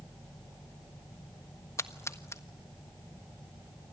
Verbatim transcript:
(no speech)